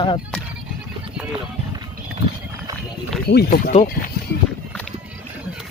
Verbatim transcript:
Uy, tuktok.